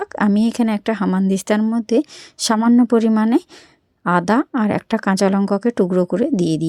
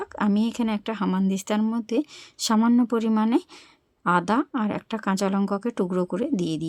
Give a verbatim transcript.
পাক। আমি এখানে একটা হামানদিস্তার মধ্যে সামান্য পরিমাণে আদা আর একটা কাঁচা লঙ্কাকে টুকরো করে দিয়ে দিই।